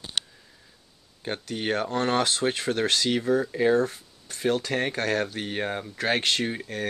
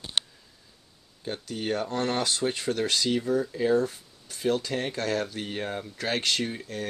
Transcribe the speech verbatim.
Got the uh, on-off switch for the receiver air fill tank. I have the um, drag chute and